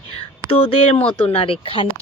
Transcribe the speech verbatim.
তোদের মতো না রে খান